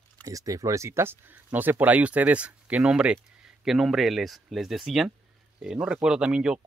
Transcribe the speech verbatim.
este, florecitas. No sé por ahí ustedes qué nombre, qué nombre les, les decían. Eh, no recuerdo también yo